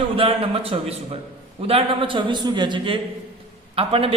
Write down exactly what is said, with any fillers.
ઉદાહરણ નંબર છવ્વીસ ઉપર ઉદાહરણ નંબર છવ્વીસ શું કહે છે કે આપણને